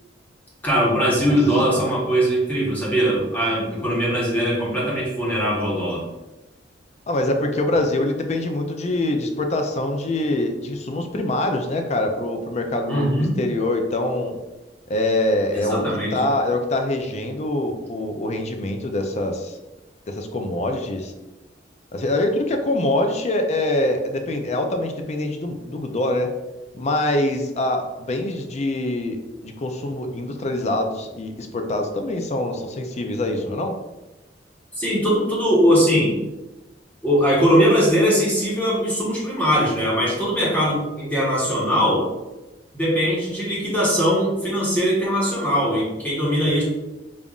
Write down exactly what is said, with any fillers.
Cara, o Brasil e o dólar são uma coisa incrível, sabia? A economia brasileira é completamente vulnerável ao dólar. Ah, mas é porque o Brasil ele depende muito de, de exportação de, de insumos primários, né, cara, para o mercado Uhum. exterior. Então, é, é o que Exatamente. está é o que tá regendo o, o rendimento dessas, dessas commodities. Assim, na verdade, tudo que é commodity é, é, é depen- é altamente dependente do, do dólar, né? Mas ah, bens de, de consumo industrializados e exportados também são, são sensíveis a isso, não Sim, tudo, tudo assim. o- A economia brasileira é sensível a insumos primários, né? Mas todo mercado internacional depende de liquidação financeira internacional. E quem domina isso